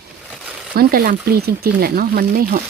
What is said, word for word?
เหมือนกะหล่ำปลีจริงๆแหละเนาะมันไม่หอม